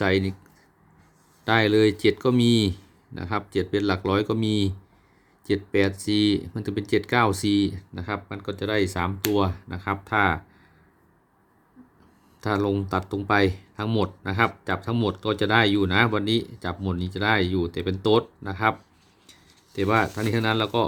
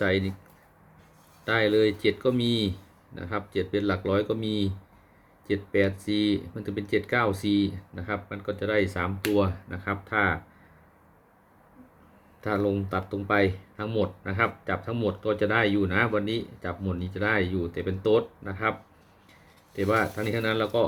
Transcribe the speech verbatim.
ใส่ได้เลยเจ็ดก็มีนะครับเจ็ดเป็นหลักร้อยก็มีเจ็ด แปด สี่มันจะเป็นเจ็ด เก้า สี่นะครับมันก็จะได้สามตัวนะครับถ้าถ้าลงตัดตรงไปทั้งหมดนะครับจับทั้งหมดก็จะได้อยู่นะวันนี้จับหมดนี้จะได้อยู่แต่เป็นโต๊ดนะครับแต่ว่าทั้งนี้ทั้งนั้นเราก็